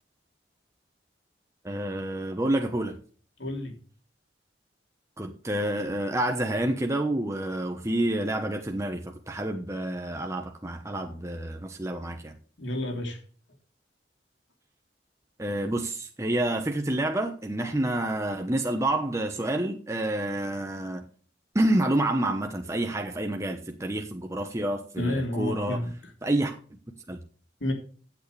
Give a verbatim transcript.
أه بقول لك يا بولا. قول لي. كنت أه قاعد زهقان كده و- وفي لعبة جت في دماغي، فكنت حابب أه ألعبك مع ألعب أه نفس اللعبة معاك يعني. يلا يا باشا. أه بص، هي فكرة اللعبة إن إحنا بنسأل بعض سؤال أه معلومة عامة عامة في أي حاجة، في أي مجال، في التاريخ، في الجغرافيا، في تمام، اه الكورة، فهمتك. في أي حاجة بتسأل.